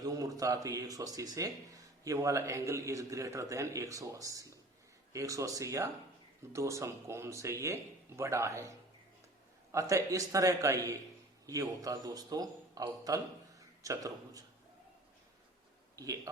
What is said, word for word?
यूं मुड़ता तो एक सौ अस्सी से ये वाला एंगल इज ग्रेटर देन एक सौ अस्सी, एक सौ अस्सी या दो समकोण से ये बड़ा है। अतः इस तरह का ये ये होता दोस्तों अवतल चतुर्भुज। ये